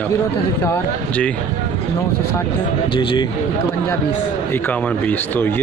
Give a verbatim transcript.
zero से चार जी नौ सौ साठ जी जी इक्यावन बीस इक्यावन बीस तो ये